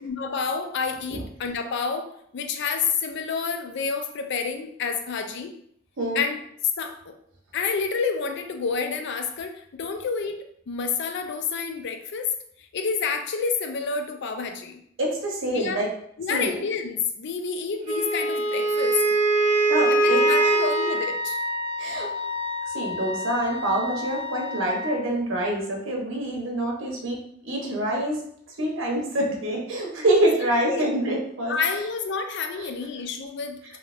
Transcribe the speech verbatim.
Unda pav, I eat anda pav, which has similar way of preparing as bhaji. And Hmm. some, and I literally wanted to go ahead and ask her, don't you eat masala dosa in breakfast? It is actually similar to pav bhaji. It's the We same. are Like, we are see, Indians. We we eat these kind of breakfast, and there is uh, nothing wrong with it. see, dosa and pav bhaji are quite lighter than rice. Okay, we in the northeast we eat rice three times a day. We eat rice in Exactly. breakfast. I was not having any issue with